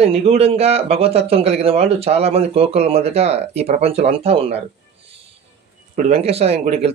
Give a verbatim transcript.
నిగూఢంగా భగవతత్వం కలిగిన వాళ్ళు చాలా మంది కోకొల్ల మందిగా ఈ ప్రపంచంలో అంతా ఉన్నారు. ఇప్పుడు వెంకటేశ్వర స్వామి గుడికి